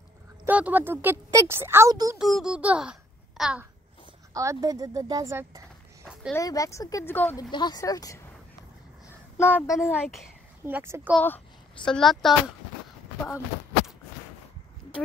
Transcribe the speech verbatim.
Tô tomando que tem que out do do do. Ah, I went to the desert. Really, Mexicans go to the desert. No, I've been in like Mexico. There's a lot of um.